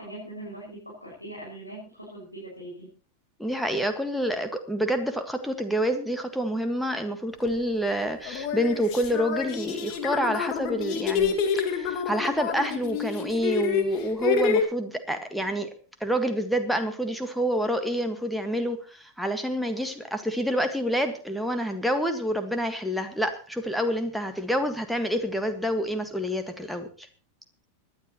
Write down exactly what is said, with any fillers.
حاجات لازم الواحد يفكر فيها قبل ما ياخد خطوة كبيرة زي دي. دي حقيقة، كل بجد ف- خطوة الجواز دي خطوة مهمة، المفروض كل بنت وكل راجل ي- يختار على حسب ال... يعني على حسب أهله كانوا إيه، و- وهو المفروض يعني الراجل بالذات بقى المفروض يشوف هو وراه إيه المفروض يعمله، علشان ما يجيش أصل في دلوقتي ولاد اللي هو أنا هتجوز وربنا هيحلها. لا، شوف الأول أنت هتتجوز هتعمل إيه في الجواز ده وإيه مسؤولياتك الأول.